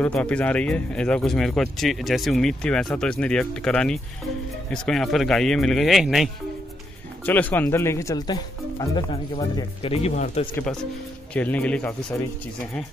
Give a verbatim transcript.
सूरत वापस आ रही है, ऐसा कुछ मेरे को अच्छी जैसी उम्मीद थी वैसा तो इसने रिएक्ट करा नहीं। इसको यहाँ पर गाय मिल गई। ए नहीं, चलो इसको अंदर लेके चलते हैं। अंदर जाने के बाद रिएक्ट करेगी। बाहर तो इसके पास खेलने के लिए काफ़ी सारी चीज़ें हैं।